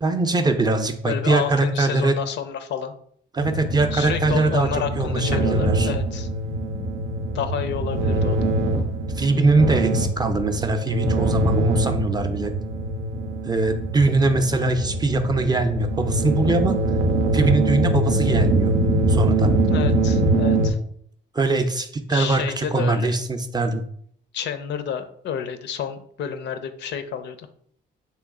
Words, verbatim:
Bence de birazcık Böyle bak bir diğer altıncı sezondan karakterlere sonra falan. evet evet diğer Sürekli on- karakterlere daha onlar çok hakkında şeyler. yoğunlaşabilirler. Evet. Daha iyi olabilirdi o da. Phoebe'nin de eksik kaldı mesela. Phoebe'yi çoğu zaman umursamıyorlar bile. Ee, düğününe mesela hiçbir yakını gelmiyor. Babasını buluyor ama Phoebe'nin düğününe babası gelmiyor sonradan. Evet. Evet. Öyle eksiklikler var, Şeyde küçük de onlar öyle. değişsin isterdim. Chandler da öyleydi. Son bölümlerde bir şey kalıyordu.